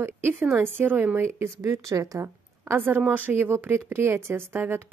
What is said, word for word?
и финансируемый из бюджета. Азермаш и его предприятия ставят